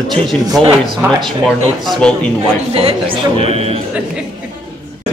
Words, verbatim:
The change in color is much more noticeable in white font actually.